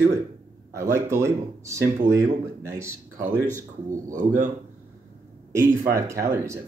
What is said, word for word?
do it. I like the label. Simple label, but nice colors, cool logo. eighty-five calories at